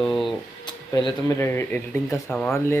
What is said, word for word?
तो पहले तो मेरे एडिटिंग का सामान ले